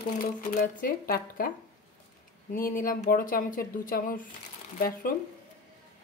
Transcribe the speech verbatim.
কুমড়ো ফুল আছে টাটকা। নিয়ে নিলাম বড় চামচের দু চামচ বেসন,